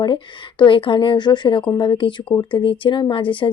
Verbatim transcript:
করে। তো এখানে এসেও সেরকমভাবে কিছু করতে দিচ্ছে না, ওই মাঝে সাঝে